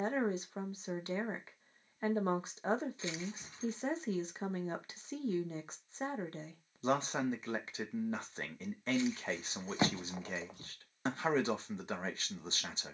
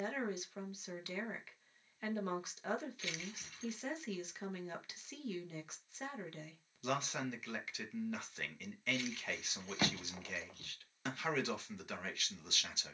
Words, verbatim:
The letter is from Sir Deryck, and amongst other things he says he is coming up to see you next Saturday." Larsan neglected nothing in any case on which he was engaged, and hurried off in the direction of the chateau.